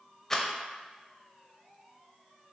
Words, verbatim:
(no speech)